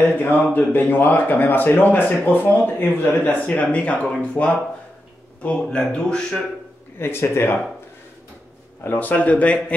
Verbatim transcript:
Grande baignoire quand même assez longue, assez profonde, et vous avez de la céramique encore une fois pour la douche, et cetera. Alors salle de bain